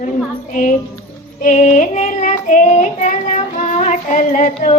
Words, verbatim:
తేనెల తేటల మాటలతో